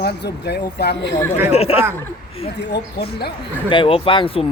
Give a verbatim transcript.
นอนสุ่มไก่อบฟางไปก่อนเลยไก่อบฟางแล้วที่อบคนแล้วไก่อบฟางสุ่ม